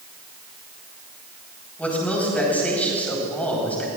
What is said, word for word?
What's most vexatious of all is that